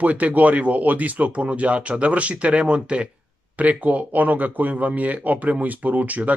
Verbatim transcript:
kupujete gorivo od istog ponuđača, da vršite remonte preko onoga koji vam je opremu isporučio.